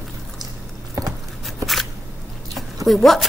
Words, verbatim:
Wait, what?